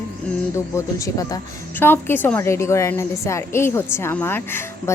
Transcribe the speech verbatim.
দুব্ব তুলসী পাতা সব কিছু আমার রেডি করে এনে দিছে। আর এই হচ্ছে আমার